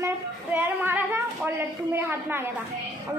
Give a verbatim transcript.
मैंने पैर मारा था और लट्टू मेरे हाथ में आ गया था।